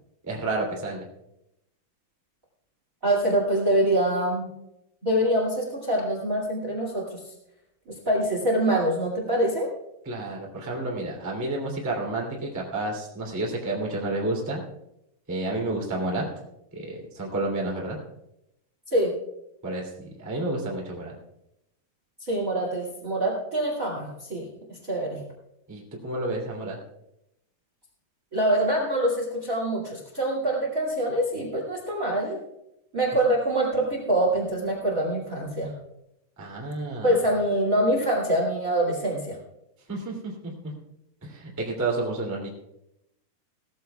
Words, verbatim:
Es raro que salga. Ah, pero pues debería, deberíamos escucharnos más entre nosotros, los países hermanos, ¿no te parece? Claro, por ejemplo, mira, a mí de música romántica y capaz, no sé, yo sé que a muchos no les gusta. Eh, a mí me gusta Morat, que son colombianos, ¿verdad? Sí, Por eso, a mí me gusta mucho Morat. sí, Morat es, Morat tiene fama, sí, es chévere. ¿Y tú cómo lo ves a Morat? La verdad no los he escuchado mucho, he escuchado un par de canciones y pues no está mal. Me acuerda como el tropipop, entonces me acuerda a mi infancia. Pues Ah. a mí, no a mi infancia, a mi adolescencia. Es que todos somos unos niños.